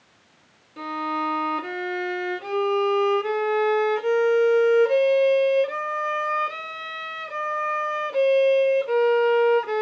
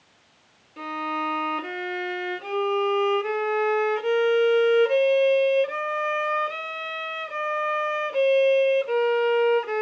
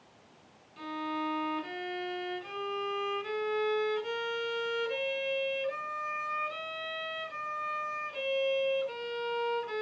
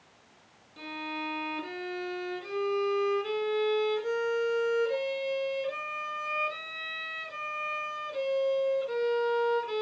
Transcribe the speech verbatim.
(no speech)